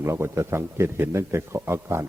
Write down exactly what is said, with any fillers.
เราก็จะสังเกตเห็นตั้งแต่อาการ